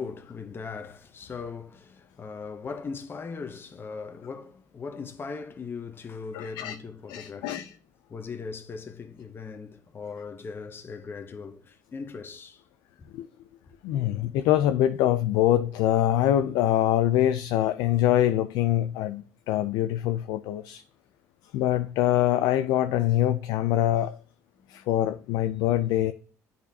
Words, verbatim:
with that. So, uh, what inspires uh, what what inspired you to get into photography? Was it a specific event or just a gradual interest? Hmm, It was a bit of both. Uh, I would uh, always uh, enjoy looking at uh, beautiful photos, but uh, I got a new camera for my birthday